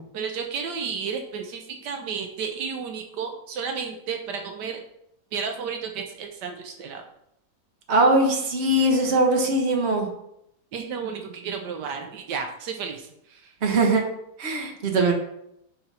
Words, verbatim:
Pero yo quiero ir específicamente y único solamente para comer mi helado favorito que es el sándwich de helado. Ay, sí, eso es sabrosísimo. Es lo único que quiero probar y ya, soy feliz. Yo también.